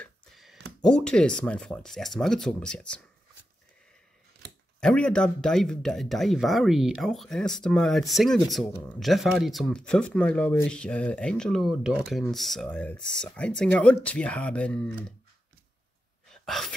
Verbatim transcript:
Otis, mein Freund, das erste Mal gezogen bis jetzt. Aria Daivari, auch erste Mal als Single gezogen. Jeff Hardy zum fünften Mal, glaube ich. Äh, Angelo Dawkins als Einziger. Und wir haben... Ach,